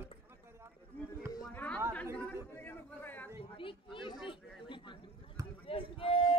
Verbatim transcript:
Vicky